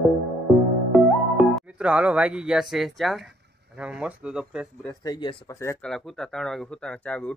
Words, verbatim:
મિત્રો હાલો વાગી ગયા છે ચાર અને મસ્ત તો ફ્રેશ બ્રેશ થઈ ગયા છે. પછી એક કલાક ઉતા ત્રણ વાગે ઉતા ચાર